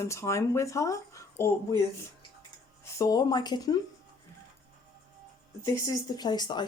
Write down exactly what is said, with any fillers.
some time with her, or with Thor, my kitten, this is the place that I